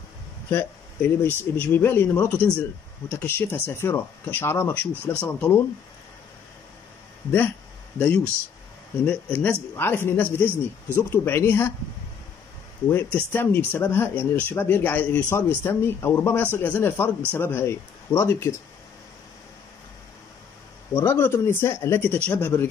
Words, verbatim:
فاللي مش بيبالي ان مراته تنزل متكشفه سافره شعرها مكشوف ولابسه بنطلون، ده ديوس. لان الناس عارف ان الناس بتزني في زوجته بعينيها وبتستمني بسببها، يعني الشباب يرجع يصاب ويستمني او ربما يصل الى زنا الفرج بسببها ايه، وراضي بكده. والرجل من النساء التي تتشبه بالرجال